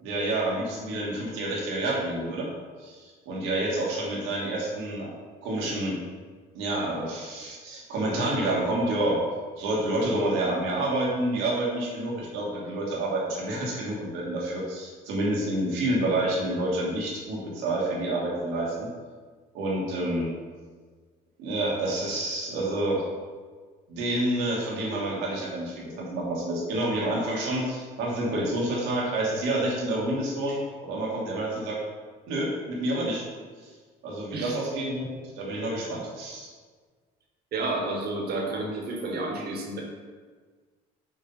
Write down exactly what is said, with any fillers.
der ja am liebsten wieder in den fünfziger, sechziger Jahren leben würde. Und ja jetzt auch schon mit seinen ersten komischen ja, Kommentaren wieder kommt, ja, so, die Leute sollen mehr, mehr arbeiten, die arbeiten nicht genug. Ich glaube, die Leute arbeiten schon mehr als genug und werden dafür zumindest in vielen Bereichen in Deutschland nicht gut bezahlt für die Arbeit, die sie leisten. Und ähm, ja, das ist, also, den, von dem halte ich eigentlich für ganz machen, was ist. Genau wie am Anfang schon, machen Sie einen Koalitionsvertrag, heißt es ja sechzehn Euro Mindestlohn, und einmal kommt der Mann und sagt, nö, mit mir aber nicht. Also wie das ausgeht, da bin ich mal gespannt. Ja, also da kann ich mich auf jeden Fall nicht anschließen.